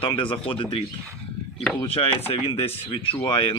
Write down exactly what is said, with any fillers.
там де заходить дріт. І виходить, він десь відчуває